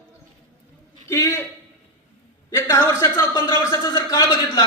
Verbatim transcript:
की एक दहा वर्षाचा पंधरा वर्षाचा जर काळ बघितला